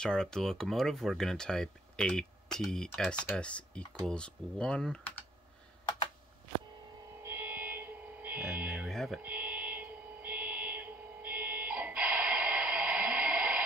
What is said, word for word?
Start up the locomotive. We're going to type A T S S equals one. And there we have it.